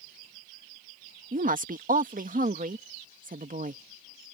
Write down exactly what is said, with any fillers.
"You must be awfully hungry," said the boy.